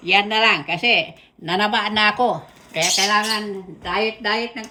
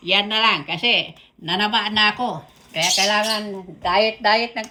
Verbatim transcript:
Yan na lang kasi nanaba na ako. Kaya kailangan diet-diet ng